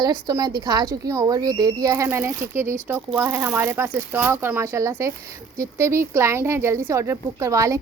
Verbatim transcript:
Colours तो मैं दिखा चुकी हूँ, ओवरव्यू दे दिया है मैंने, ठीक है। रीस्टॉक हुआ है हमारे पास स्टॉक और माशाल्लाह से जितने भी क्लाइंट हैं जल्दी से ऑर्डर बुक करवा लें।